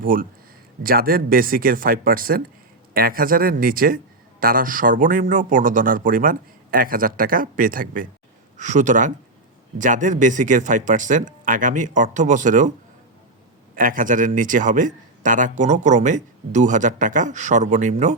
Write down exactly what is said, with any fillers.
ভুল। যাদের বেসিকের five percent এক হাজারের নিচে তারা সর্বনিম্ন প্রণোদনার পরিমাণ এক হাজার টাকা পেয়ে থাকবে। সুতরাং যাদের বেসিকের ফাইভ পার্সেন্ট আগামী অর্থ বছরেও এক হাজারের নিচে হবে তারা কোনো ক্রমে দু হাজার টাকা সর্বনিম্ন